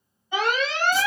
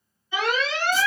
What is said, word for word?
(no speech)